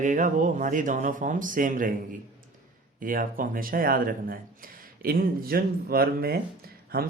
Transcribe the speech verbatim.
लगेगा वो हमारी दोनों फॉर्म सेम रहेंगी, ये आपको हमेशा याद रखना है। इन जिन वर्ब में हम